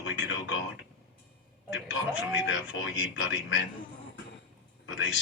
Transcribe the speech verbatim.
wicked, O God. Depart from me, therefore, ye bloody men, for they